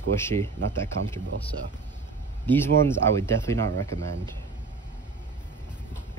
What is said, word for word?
squishy, not that comfortable. So these ones I would definitely not recommend.